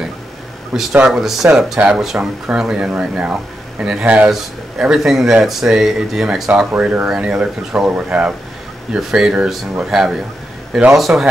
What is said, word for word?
We start with a setup tab, which I'm currently in right now, and it has everything that, say, a D M X operator or any other controller would have, your faders and what have you. It also has